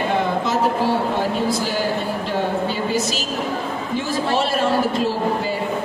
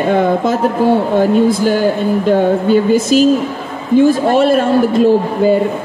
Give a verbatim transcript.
பார்த்துருக்கோம் நியூஸில், and we are seeing news all around the globe where